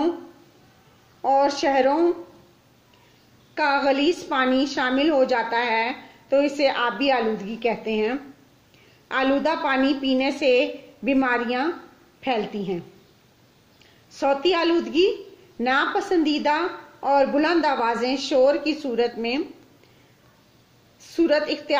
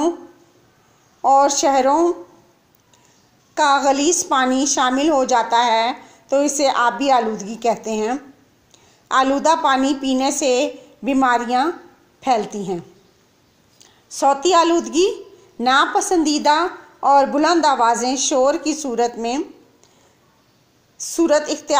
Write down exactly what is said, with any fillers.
और शहरों का गलीज़ पानी शामिल हो जाता है तो इसे आबी आलूदगी कहते हैं। आलूदा पानी पीने से बीमारियां फैलती हैं। सौती आलूदगी नापसंदीदा और बुलंद आवाज़ें शोर की सूरत में सूरत इख्तियार